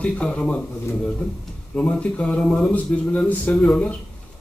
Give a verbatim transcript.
Romantik kahraman adını verdim. Romantik kahramanımız birbirlerini seviyorlar